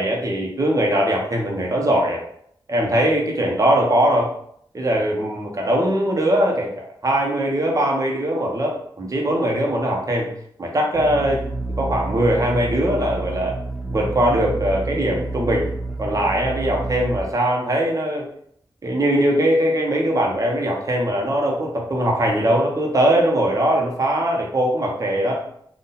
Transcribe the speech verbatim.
thì cứ người nào đi học thêm thì người đó giỏi. Em thấy cái chuyện đó đâu có đâu. Bây giờ cả đống đứa, kể cả hai mươi đứa, ba mươi đứa một lớp, thậm chí bốn mươi đứa một lớp học thêm, mà chắc có khoảng mười hai mươi đứa là gọi là vượt qua được cái điểm trung bình. Còn lại đi học thêm mà sao em thấy nó như như cái cái, cái mấy đứa bạn của em đi học thêm mà nó đâu có tập trung học hành gì đâu, nó cứ tới nó ngồi đó nó phá, thì cô cũng mặc kệ đó.